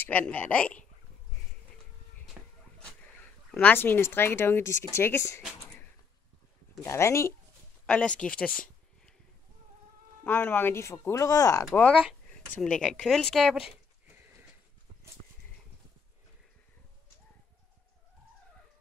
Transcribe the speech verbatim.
skal være den hver dag. Og marsvinets drikkedunke, de skal tjekkes. Der er vand i, og lad skiftes. Marmelanger, de får gulerødder og agurker, som ligger i køleskabet.